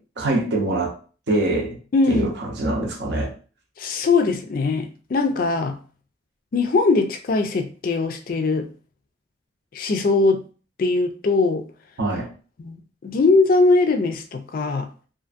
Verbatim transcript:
書いてもらってっていう感じなんですかね。そうですね。なんか、日本で近い設計をしている思想っていうと、はい。銀座のエルメスとか、